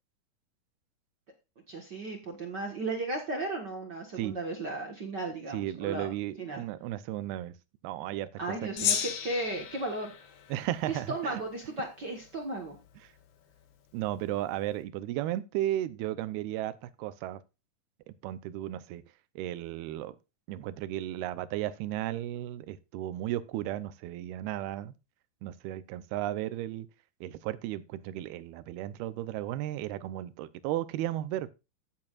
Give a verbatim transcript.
Pucha, sí, por demás. ¿Y la llegaste a ver o no? Una segunda Sí, vez la, al final, sí, digamos, o lo, lo la vi final. una, una segunda vez. No, hay harta Ay, cosa Dios mío, que... qué, qué, qué valor. ¿Qué estómago? Disculpa, ¿qué estómago? No, pero a ver, hipotéticamente yo cambiaría hartas cosas. Eh, Ponte tú, no sé, el... yo encuentro que la batalla final estuvo muy oscura, no se veía nada, no se alcanzaba a ver el, el fuerte. Yo encuentro que el- el- la pelea entre los dos dragones era como lo que todos queríamos ver.